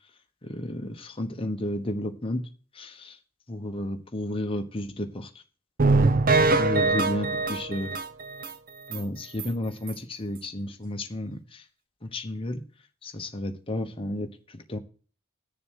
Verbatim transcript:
euh, front-end development pour, euh, pour ouvrir plus de portes. Euh, je un peu plus, euh, bon, ce qui est bien dans l'informatique, c'est que c'est une formation continuelle, ça ne s'arrête pas, enfin, il y a tout, tout le temps